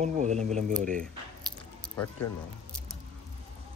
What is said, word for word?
Buon vuoto l'ambiente. Perché no?